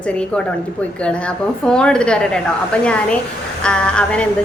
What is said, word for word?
ചെറിയ ഗോഡൗണിക്ക് പോയിക്കാണ്. അപ്പം ഫോൺ എടുത്തിട്ട് വരട്ടെ കേട്ടോ. അപ്പം ഞാൻ അവൻ എന്താ